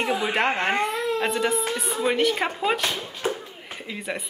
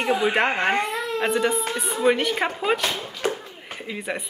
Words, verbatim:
wohl daran. Also das ist wohl nicht kaputt. Elisa ist